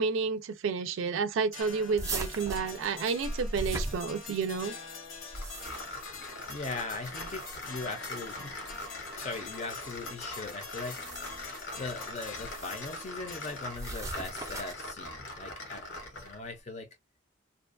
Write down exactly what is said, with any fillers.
meaning to finish it. As I told you with Breaking Bad, I, I need to finish both, you know? Yeah, I think it's, you absolutely, sorry, you absolutely should. I feel like the, the, the final season is like one of the best that I've seen, like ever, you know? I feel like